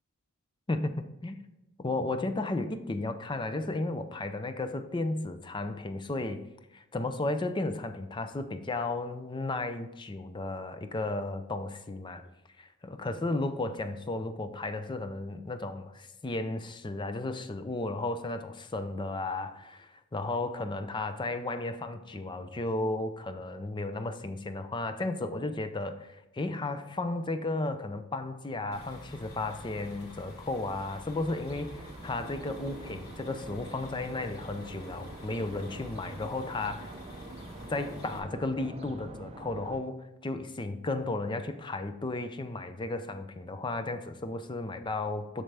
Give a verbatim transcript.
我我觉得还有一点要看啊，就是因为我拍的那个是电子产品，所以怎么说呢？就是电子产品它是比较耐久的一个东西嘛。呃可是如果讲说，如果拍的是可能那种鲜食啊，就是食物，然后是那种生的啊，然后可能它在外面放久啊，就可能没有那么新鲜的话，这样子我就觉得。诶，他放这个可能半价啊，放七十八先折扣啊，是不是因为他这个物品这个食物放在那里很久了，没有人去买，然后他再打这个力度的折扣，然后就吸引更多人要去排队去买这个商品的话，这样子是不是买到不